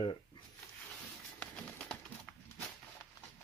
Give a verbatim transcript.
it.